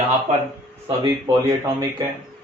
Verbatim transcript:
यहाँ पर सभी पॉलीएटॉमिक है।